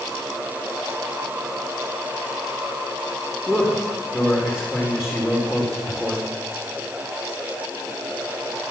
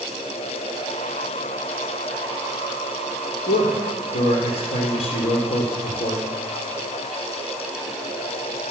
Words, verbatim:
Look, Dora exclaimed as she rode close to the fort.